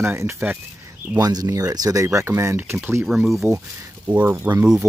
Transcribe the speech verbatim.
infect ones near it. So they recommend complete removal or removal